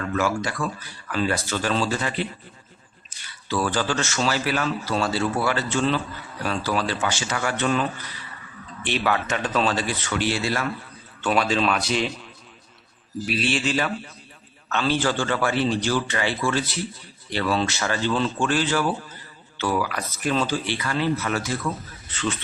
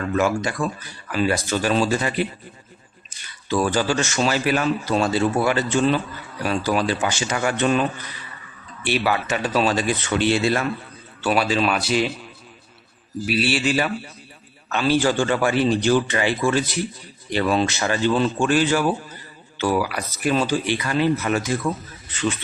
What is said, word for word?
Blog দেখো। আমি ব্যস্ততার মধ্যে থাকি, তো যতটা সময় পেলাম তোমাদের উপকারের জন্য এবং তোমাদের পাশে থাকার জন্য এই বার্তাটা তোমাদেরকে ছড়িয়ে দিলাম, তোমাদের মাঝে বিলিয়ে দিলাম। আমি যতটা পারি নিজেও ট্রাই করেছি এবং সারা জীবন করেও যাব। তো আজকের মতো এখানেই, ভালো থেকো, সুস্থ